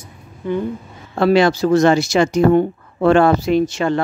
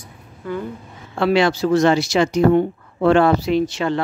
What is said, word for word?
अब मैं आपसे गुजारिश चाहती हूँ और आपसे इंशाल्लाह